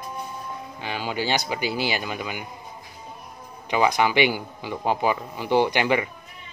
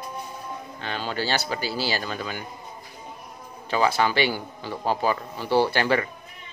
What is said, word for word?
Nah, modelnya seperti ini ya teman-teman. Cowok samping untuk popor, untuk chamber.